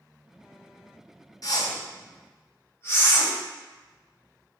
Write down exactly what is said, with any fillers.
(no speech)